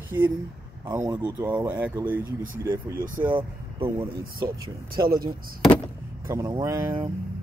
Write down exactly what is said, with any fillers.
hidden. I don't want to go through all the accolades. You can see that for yourself. Don't want to insult your intelligence. Coming around.